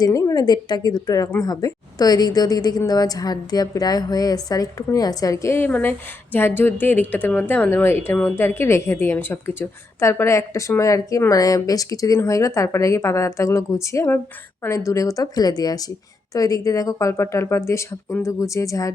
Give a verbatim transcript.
নেই, মানে দেড়টা কি দুটো এরকম হবে। তো এদিক দিয়ে ওদিক দিয়ে কিন্তু আমার ঝাড় দেওয়া প্রায় হয়ে এসছে, আর একটুখানি আছে আর কি, এই মানে ঝাড় ঝুড় দিয়ে এদিকটার মধ্যে আমাদের এটার মধ্যে আর কি রেখে দিই আমি সব কিছু। তারপরে একটা সময় আর কি মানে বেশ কিছুদিন হয়ে গেলো, তারপরে আর কি পাতা টাতাগুলো গুছিয়ে আবার মানে দূরে কোথাও ফেলে দিয়ে আসি। তো এদিক দিয়ে দেখো কলপাট টলপাট দিয়ে সব কিন্তু গুছিয়ে ঝাড়